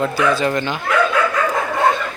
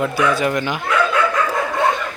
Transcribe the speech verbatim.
দেওয়া যাবে না।